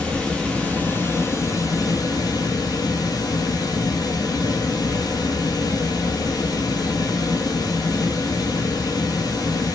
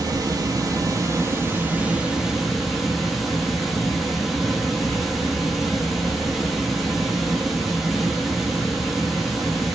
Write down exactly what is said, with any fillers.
(no speech)